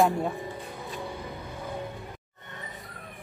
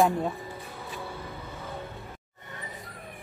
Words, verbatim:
niyo.